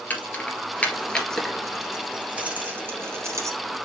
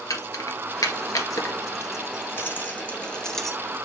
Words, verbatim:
(no speech)